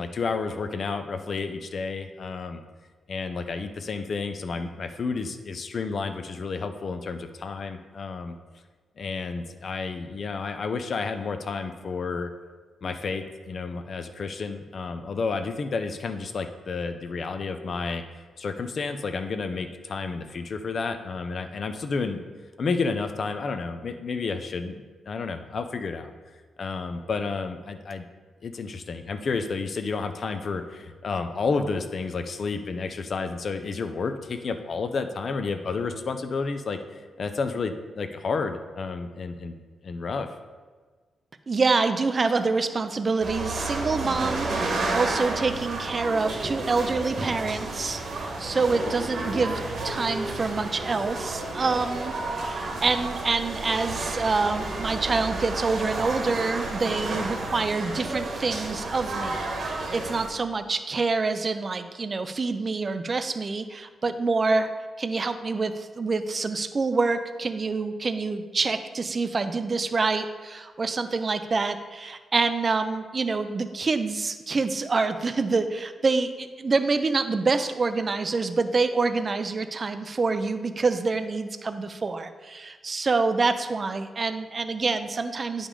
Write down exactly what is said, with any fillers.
like two hours working out roughly each day. Um, and like I eat the same thing. So my, my food is, is streamlined, which is really helpful in terms of time. Um, and I, yeah, I, I wish I had more time for my faith, you know, as a Christian. Um, although I do think that it's kind of just like the, the reality of my circumstance. Like I'm going to make time in the future for that. Um, and I, and I'm still doing, I'm making enough time. I don't know. Maybe I should, I don't know. I'll figure it out. Um, but, um, I, I, it's interesting. I'm curious though. You said you don't have time for, um, all of those things like sleep and exercise. And so is your work taking up all of that time, or do you have other responsibilities? Like that sounds really like hard, um, and, and, and rough. Yeah, I do have other responsibilities. Single mom, also taking care of two elderly parents, so it doesn't give time for much else. Um, and and as uh, my child gets older and older, they require different things of me. It's not so much care as in like, you know, feed me or dress me, but more, can you help me with, with some schoolwork? Can you, can you check to see if I did this right? Or something like that. And um, you know, the kids kids are the, the they they're maybe not the best organizers, but they organize your time for you because their needs come before. So that's why. And and again, sometimes